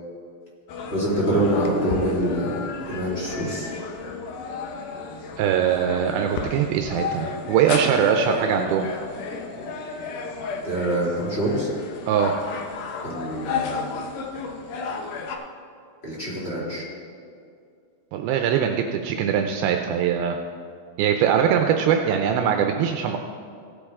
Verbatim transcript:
لازم تجرب تعمل الشوز. آه انا كنت جايب ايه ساعتها؟ هو ايه اشهر اشهر حاجه عندهم؟ جونز. اه التشيكن رانش. والله غالبا جبت تشيكن رانش ساعتها. هي هي على فكره ما كانتش وحشه يعني، انا ما عجبتنيش عشان